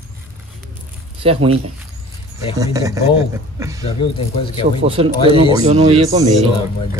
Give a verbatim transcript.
Isso é ruim, velho. É ruim de bom. Já viu? Tem coisa que Se é ruim. Se eu fosse, eu não, eu não ia comer. Hein?